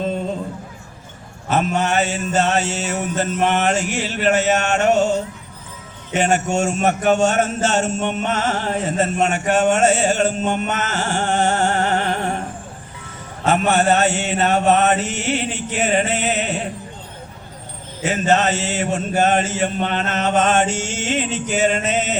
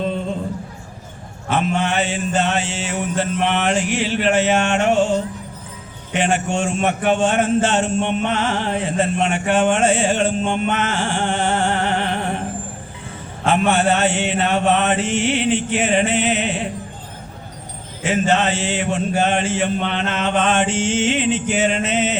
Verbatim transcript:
அம்மா என் தாயே உந்தன் மாளிகையில் விளையாடோ எனக்கு ஒரு மக்க வரந்தாரும் அம்மா எந்தன் மணக்க வளையகளும் அம்மா அம்மா தாயே நான் வாடி நிற்கிறனே என் தாயே பொன்காளி அம்மா நான் வாடி நிற்கிறனே